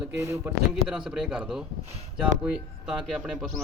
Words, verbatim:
ਕਿ ਇਹਦੇ ਉੱਪਰ ਚੰਗੀ ਤਰ੍ਹਾਂ ਸਪਰੇਅ ਕਰ ਦਿਓ ਜਾਂ ਕੋਈ ਤਾਂ ਕਿ ਆਪਣੇ ਪਸ਼ੂਆਂ